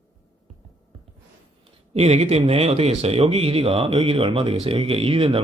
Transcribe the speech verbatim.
이게 내기 때문에 어떻게 됐어요? 여기 길이가, 여기 길이가 얼마 되겠어요? 여기가 일이 된다는